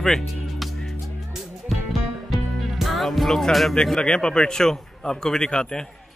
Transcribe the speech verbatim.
हम लोग सारे अब देखने लगे हैं पपेट शो, आपको भी दिखाते हैं।